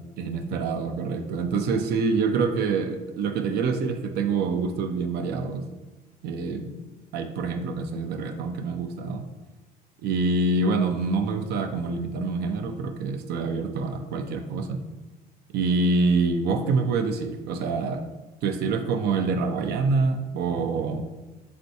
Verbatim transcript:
Es inesperado, correcto. Entonces sí, yo creo que lo que te quiero decir es que tengo gustos bien variados. Eh, hay, por ejemplo, canciones de reggaetón que me han gustado. Y bueno, no me gusta como limitarme a un género, creo que estoy abierto a cualquier cosa. ¿Y vos qué me puedes decir? O sea, ¿tu estilo es como el de Rawayana o...?